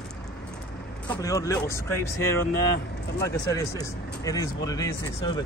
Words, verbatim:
A couple of odd little scrapes here and there, but like I said, it's, it's, it is what it is. It's over